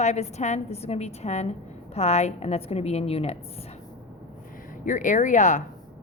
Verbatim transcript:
five is ten. This is going to be ten pi, and that's going to be in units. Your area.